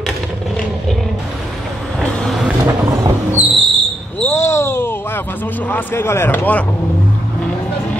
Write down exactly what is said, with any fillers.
Uou! Vai fazer um churrasco aí, galera. Bora!